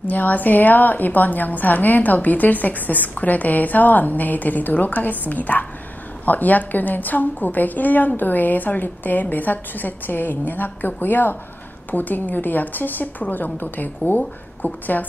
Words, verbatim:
안녕하세요. 이번 영상은 더 미들섹스 스쿨에 대해서 안내해 드리도록 하겠습니다. 어, 이 학교는 천구백일 년도에 설립된 매사추세츠에 있는 학교고요. 보딩률이 약 칠십 퍼센트 정도 되고 국제학